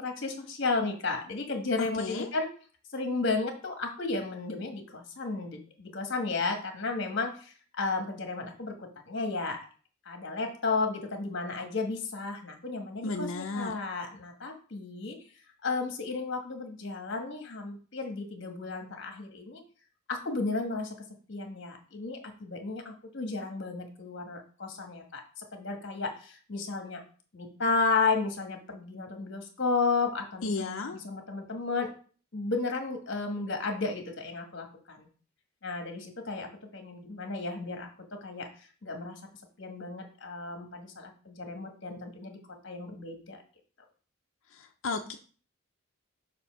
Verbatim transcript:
interaksi sosial nih, Kak. Jadi kejar remote ini Oke. kan sering banget tuh aku ya mendemnya di kosan de di kosan ya, karena memang, eee, pencarian aku berkutatnya ya ada laptop gitu kan, di mana aja bisa. Nah, aku nyamannya di kos nih, Bener. Kak. Nah, tapi, mmm, seiring waktu berjalan nih hampir di tiga bulan terakhir ini, aku beneran merasa kesepian ya. Ini akibatnya aku tuh jarang banget keluar kosan ya, Kak. Sekedar kayak misalnya me time, misalnya pergi nonton bioskop, atau misalnya pergi Iya. sama temen-temen, beneran, mmm, nggak ada gitu Kak yang aku lakukan. Nah, dari situ kayak aku tuh pengen gimana ya, biar aku tuh kayak nggak merasa kesepian banget, mmm, pada saat kerja remote dan tentunya di kota yang berbeda gitu. Oke.